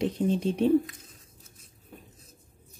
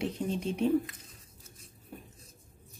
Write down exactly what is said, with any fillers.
এইখিনি দি দিম